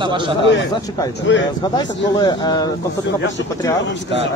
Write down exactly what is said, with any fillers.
Ваша грама. Зачекайте. Згадайте, коли Константинопольський патріарх